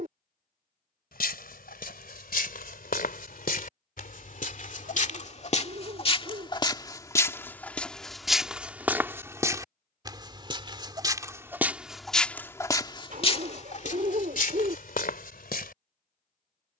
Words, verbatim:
(no speech)